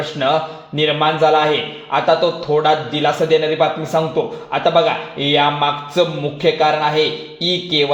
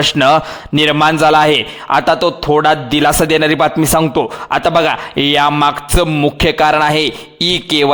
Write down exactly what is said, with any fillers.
प्रश्न निर्माण झाला आहे। आता तो थोडा दिलासा देणारी बातमी सांगतो। आता बघा, या मागचं मुख्य कारण आहे ई केवायसी